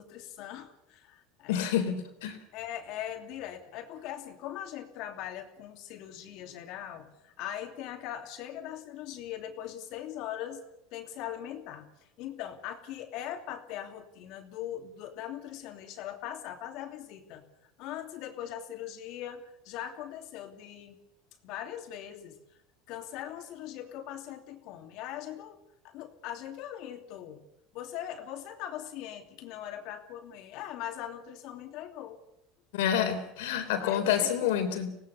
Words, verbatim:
nutrição. É, é direto. É porque assim, como a gente trabalha com cirurgia geral, aí tem aquela. Chega da cirurgia, depois de seis horas tem que se alimentar. Então, aqui é para ter a rotina do, do, da nutricionista, ela passar, fazer a visita antes e depois da cirurgia. Já aconteceu de várias vezes. Cancela uma cirurgia porque o paciente come. Aí a gente, a gente orientou. Você estava ciente que não era para comer. É, mas a nutrição me entregou. É, acontece muito.